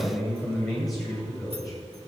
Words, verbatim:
from the main street of the village.